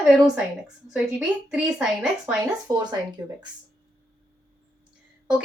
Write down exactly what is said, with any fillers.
வெறும் sin x. So it will be three sin x minus four sin cube x.